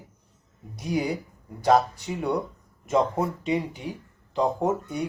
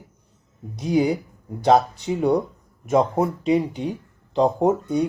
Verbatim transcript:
দিয়ে যাচ্ছিল যখন ট্রেনটি, তখন এই